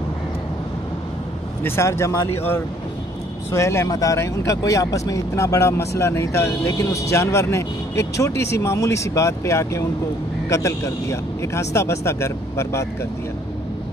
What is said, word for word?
निसार जमाली और सुहेल अहमद आ रहे हैं। उनका कोई आपस में इतना बड़ा मसला नहीं था, लेकिन उस जानवर ने एक छोटी सी मामूली सी बात पे आके उनको कत्ल कर दिया, एक हंसता बसता घर बर्बाद कर दिया।